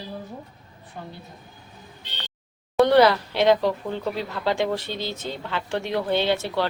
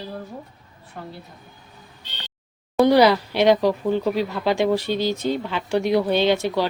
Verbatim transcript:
করবো, সঙ্গে থাকো বন্ধুরা। এ দেখো ফুলকপি ভাপাতে বসিয়ে দিয়েছি, ভাত তো দিকে হয়ে গেছে গরম।